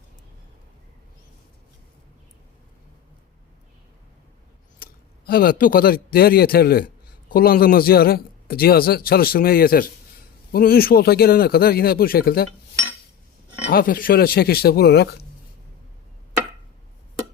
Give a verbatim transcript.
Evet, bu kadar değer yeterli. Kullandığımız cihazı, cihazı çalıştırmaya yeter. Bunu üç volta gelene kadar yine bu şekilde hafif şöyle çekişle vurarak